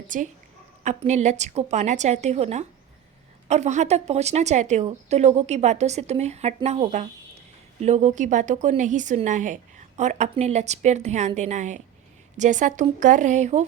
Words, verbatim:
बच्चे अपने लक्ष्य को पाना चाहते हो ना, और वहाँ तक पहुँचना चाहते हो, तो लोगों की बातों से तुम्हें हटना होगा। लोगों की बातों को नहीं सुनना है और अपने लक्ष्य पर ध्यान देना है। जैसा तुम कर रहे हो